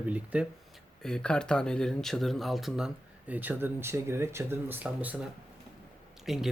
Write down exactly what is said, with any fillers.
birlikte e, kar tanelerini çadırın altından e, çadırın içine girerek çadırın ıslanmasına engel